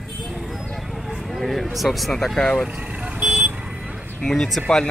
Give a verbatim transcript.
И, собственно, такая вот муниципальная